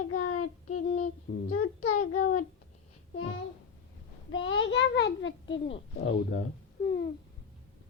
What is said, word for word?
ಹೌದಾ?